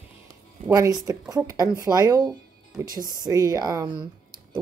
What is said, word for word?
One is the Crook and Flail, which is the um, the